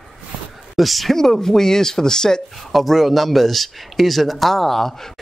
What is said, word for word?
The symbol we use for the set of real numbers is an R.